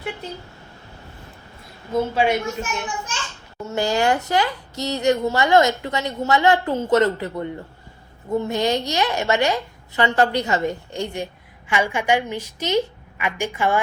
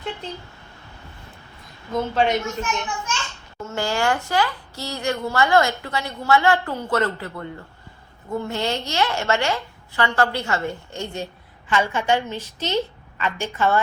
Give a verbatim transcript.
সত্যি ঘুম পাড়াই বিটুকে মেয়ে এসে কি যে ঘুমালো, একটুখানি ঘুমালো আর টুং করে উঠে পড়লো। ঘুম ভেঙে গিয়ে এবারে শনপাপড়ি খাবে। এই যে হালখাতার মিষ্টি অর্ধেক খাওয়া